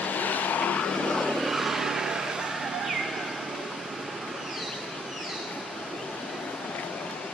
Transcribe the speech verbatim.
(no speech)